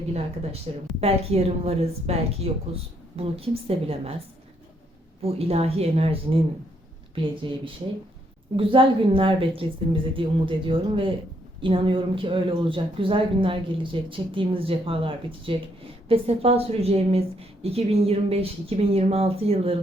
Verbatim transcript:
Sevgili arkadaşlarım, belki yarın varız, belki yokuz. Bunu kimse bilemez. Bu ilahi enerjinin bileceği bir şey. Güzel günler beklesin bizi diye umut ediyorum ve inanıyorum ki öyle olacak. Güzel günler gelecek, çektiğimiz cefalar bitecek ve sefa süreceğimiz iki bin yirmi beş iki bin yirmi altı yılları